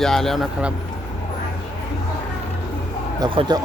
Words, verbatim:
ยาแล้วนะครับแล้วเขาจะ